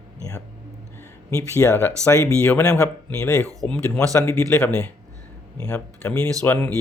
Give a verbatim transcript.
นี่ครับมีเพียกับไส้บีเขาไม่แน่ครับนี่เลยขมจนหัวสั้นดิดๆเลยครับนี่นี่ครับก็มีในส่วน